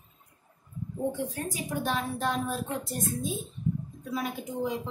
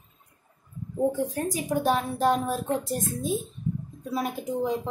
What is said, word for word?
Okay friends, ఇప్పుడు దాని దాని వరకు వచ్చేసింది. ఇప్పుడు మనకి టూ అయిపోయి